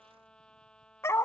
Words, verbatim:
(no speech)